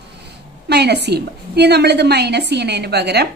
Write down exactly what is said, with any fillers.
minus ചെയ്യുമ്പോൾ ഇനി നമ്മളിത് മൈനസ് ചെയ്യുന്നതിന് പകരം